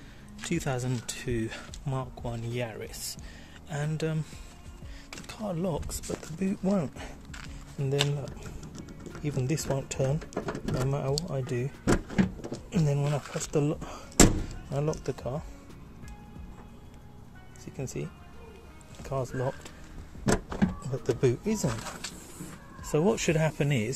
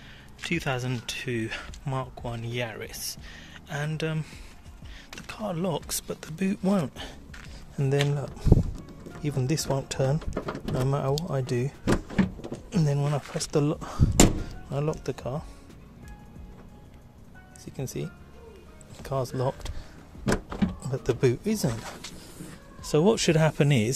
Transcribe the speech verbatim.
two thousand two Mark one Yaris, and um, the car locks but the boot won't, and then uh, even this won't turn no matter what I do. And then when I press the lock, I lock the car, as you can see, the car's locked but the boot isn't. So what should happen is